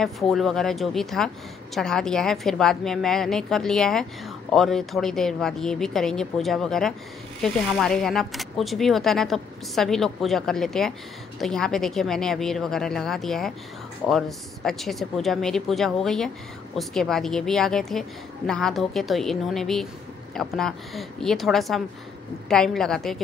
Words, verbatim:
फूल वगैरह जो भी था चढ़ा दिया है, फिर बाद में मैंने कर लिया है और थोड़ी देर बाद ये भी करेंगे पूजा वगैरह, क्योंकि हमारे यहाँ ना कुछ भी होता है ना तो सभी लोग पूजा कर लेते हैं। तो यहाँ पे देखिए मैंने अबीर वगैरह लगा दिया है और अच्छे से पूजा, मेरी पूजा हो गई है। उसके बाद ये भी आ गए थे नहा धो के, तो इन्होंने भी अपना, ये थोड़ा सा टाइम लगाते हैं